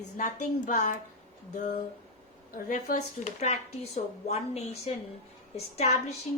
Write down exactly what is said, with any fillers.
is nothing but the refers to the practice of one nation establishing